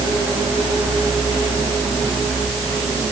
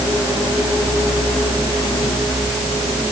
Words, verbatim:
(no speech)